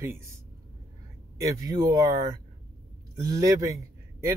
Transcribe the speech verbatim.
peace. If you are living in